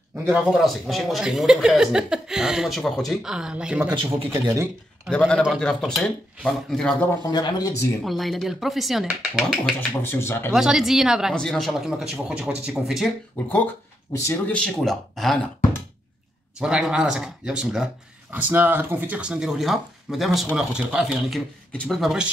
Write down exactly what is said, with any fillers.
نديرها فوق راسك ماشي مشكل نوليو خازنين. ها انتم تشوفوا اخوتي كما كتشوفوا الكيكه ديالي دابا انا باغي نديرها في الطبسيل نديرها هكذا ونقوم بها العمليه تزيين. والله الا ديال البروفيسيونيل. واه ما فاتش البروفيسيونيل الزعقل. واش غادي تزينها ابراهيم؟ غنزينها ان شاء الله كما كتشوفوا اخوتي خواتاتي كونفيتير والكوك والسيرو ديال الشيكولا. ها تبارك الله مع راسك يا بسم الله. خصنا هاد الكونفيتير خصنا نديروه ليها مادامها سخونه اخوتي راك عارفين يعني كيتبرد ما بغيتش